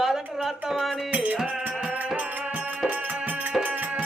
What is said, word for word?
రాస్తామని